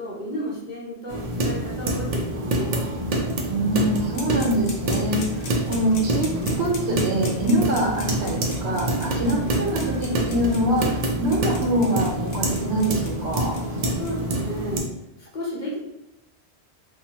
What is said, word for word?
犬も自然と傾いていく。そうなんですね。この飼育グッズで犬が飽きたりとか飽きなくなる時っていうのはどんなフォローが効果的なんでしょうか？